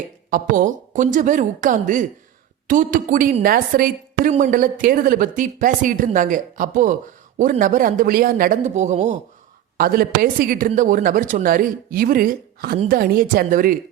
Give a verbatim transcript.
அப்போ கொஞ்சம் பேர் உட்கார்ந்து தூத்துக்குடி நாசரேத் திருமண்டல தேர்தலை பற்றி பேசிக்கிட்டு இருந்தாங்க. அப்போது ஒரு நபர் அந்த வழியாக நடந்து போகவும் அதில் பேசிக்கிட்டு இருந்த ஒரு நபர் சொன்னார், இவர் அந்த அணியை சேர்ந்தவர்.